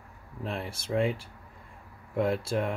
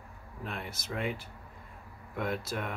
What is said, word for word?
nice, right? But uh,